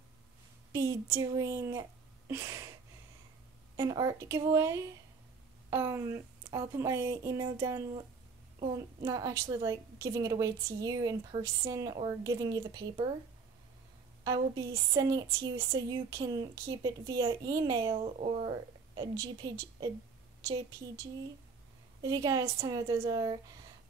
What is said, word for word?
be doing an art giveaway. Um, I'll put my email down, well, not actually like giving it away to you in person or giving you the paper. I will be sending it to you so you can keep it via email or a G P G, a J P G. If you guys tell me what those are.